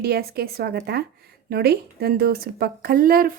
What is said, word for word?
ಐಡಿಯಾಸ್ಗೆ ಸ್ವಾಗತ. ನೋಡಿ, ಇದೊಂದು ಸ್ವಲ್ಪ ಕಲರ್